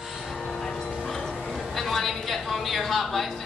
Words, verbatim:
And wanting to get home to your hot wife